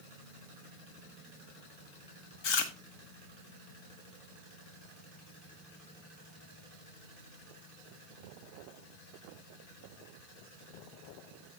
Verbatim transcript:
(no speech)